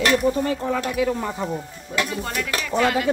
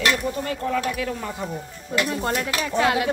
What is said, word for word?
এই প্রথমে কলাটাকে এরকম মাখাবো। প্রথমে কলাটাকে কলাটাকে